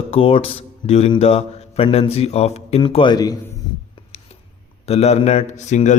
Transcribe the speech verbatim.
courts during the pendency of inquiry. The learned single